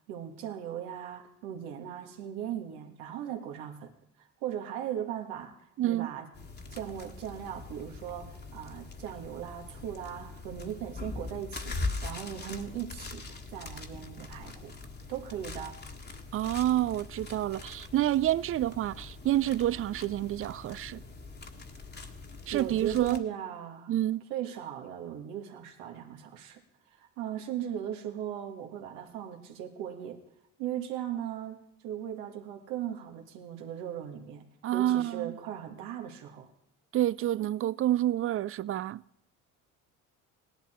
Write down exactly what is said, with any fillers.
用酱油呀、用盐呐先腌一腌，然后再裹上粉。或者还有一个办法，你把酱味酱料，比如说啊、呃、酱油啦、醋啦和米粉先裹在一起，然后用它们一起再来腌那个排骨，都可以的。哦，我知道了。那要腌制的话，腌制多长时间比较合适？是比如说，呀，嗯，最少要有一个小时到两个小时，呃，甚至有的时候我会把它放的直接过夜，因为这样呢，这个味道就会更好的进入这个肉肉里面，尤其是块很大的时候。对，就能够更入味儿，是吧？